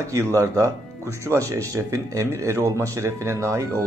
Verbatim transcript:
Sonraki yıllarda Kuşçubaşı Eşref'in emir eri olma şerefine nail olduğu